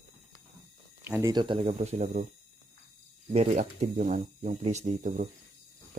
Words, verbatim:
Andito talaga bro sila bro. Very active yung ano, yung place dito bro.